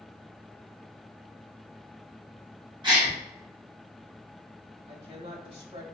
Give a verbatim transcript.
I cannot describe